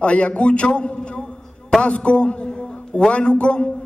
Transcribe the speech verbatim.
Ayacucho, Pasco, Huánuco,